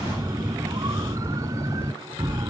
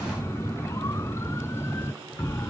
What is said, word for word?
(no speech)